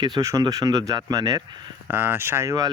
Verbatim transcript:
কিছু সুন্দর সুন্দর জাতমানের শাহিওয়াল